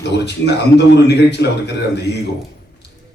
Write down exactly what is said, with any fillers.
இந்த ஒரு சின்ன அந்த ஒரு நிகழ்ச்சியில் அவருக்கு அந்த ஈகோ